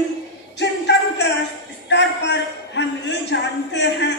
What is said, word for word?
चिंतन के स्तर पर हम ये जानते हैं